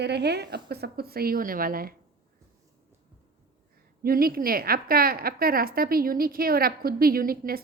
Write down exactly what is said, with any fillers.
रहे, आपका सब कुछ सही होने वाला है। यूनिक ने आपका आपका रास्ता भी यूनिक है और आप खुद भी यूनिकनेस